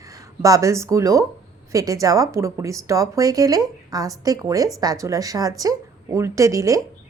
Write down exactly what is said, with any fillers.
বাবলসগুলো ফেটে যাওয়া পুরোপুরি স্টপ হয়ে গেলে আস্তে করে স্প্যাচুলার সাহায্যে উল্টে দিলে